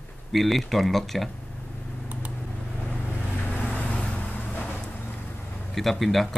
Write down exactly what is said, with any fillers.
pilih download ya. Kita pindah ke